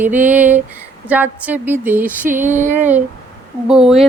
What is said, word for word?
রে যাচ্ছে বিদেশে বউয়ের